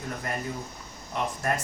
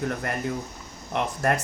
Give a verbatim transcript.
particular value of that